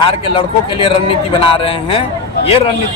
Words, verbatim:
बिहार के लड़कों के लिए रणनीति बना रहे हैं। ये रणनीति